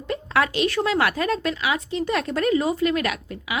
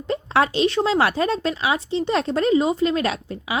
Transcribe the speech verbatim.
আর এই সময় মাথায় রাখবেন আঁচ কিন্তু একেবারে লো ফ্লেমে রাখবেন।